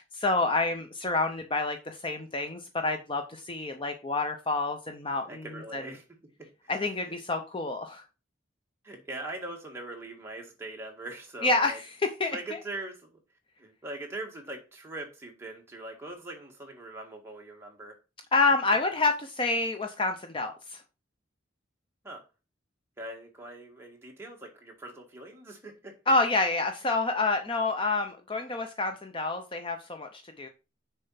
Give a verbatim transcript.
So I'm surrounded by, like, the same things, but I'd love to see, like, waterfalls and I can mountains, relate. and I think it'd be so cool. Yeah, I know this will never leave my estate ever, so, Yeah. like like, in terms of like, in terms of, like, trips you've been to, like, what was, like, something memorable you remember? Um, I would have to say Wisconsin Dells. Huh. Got any got any any details, like, your personal feelings? Oh, yeah, yeah, yeah. So, uh, no, um, going to Wisconsin Dells, they have so much to do.